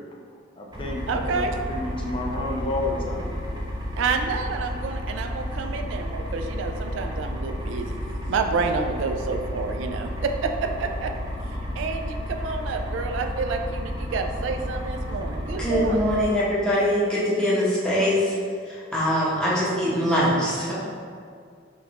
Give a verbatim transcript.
I think okay. To my mom all the time. I know, and I'm gonna and I'm gonna come in there more because you know sometimes I'm a little busy. My brain don't go so far, you know. Angie, come on up, girl. I feel like you you got to say something this morning. Good, Good morning, everybody. Good to be in the space. Um, I'm just eating lunch. So.